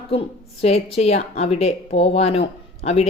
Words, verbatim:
ആർക്കും സ്വേച്ഛയ അവിടെ പോവാനോ അവിടെ